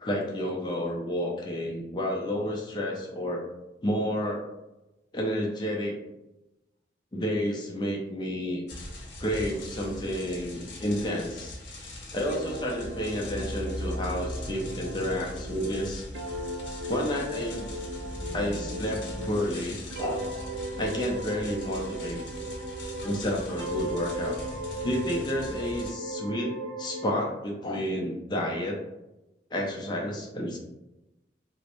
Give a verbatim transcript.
like yoga or walking, while lower stress or more energetic days make me crave something intense. I also started paying attention to how sleep interacts with this. One night I, I slept poorly. I can't barely motivate myself for a good workout. Do you think there's a sweet spot between diet, exercise, and